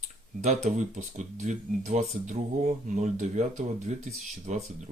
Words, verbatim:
Дата выпуска двадцать два ноль девять две тысячи двадцать два.